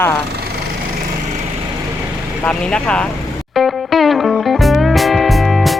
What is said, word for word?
ตามนี้นะคะ